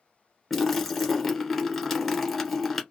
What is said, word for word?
(no speech)